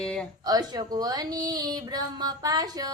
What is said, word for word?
अशोकवनी ब्रह्मपाश